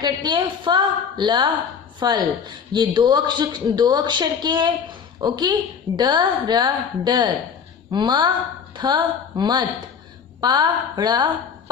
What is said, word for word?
करते हैं फ ल फल, ये दो अक्षर दो अक्षर के है। ओके, ड र डर, म थ मत, प ड़